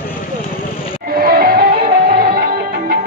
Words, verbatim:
(no speech)